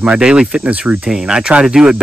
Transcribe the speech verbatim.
my daily fitness routine. I try to do it